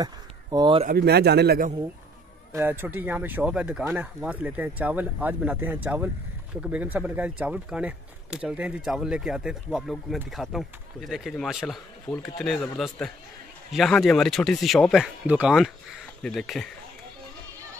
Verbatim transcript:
और अभी मैं जाने लगा हूँ, छोटी यहाँ पे शॉप है, दुकान है, वहाँ से लेते हैं चावल। आज बनाते हैं चावल, क्योंकि बेगम साहब ने कहा चावल पकाने, तो चलते हैं जी चावल लेके आते हैं, वो आप लोगों को मैं दिखाता हूँ। तो ये देखिए जी माशाल्लाह फूल कितने ज़बरदस्त हैं। यहाँ जी हमारी छोटी सी शॉप है, दुकान, ये देखें